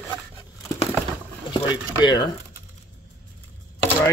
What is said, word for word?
right there.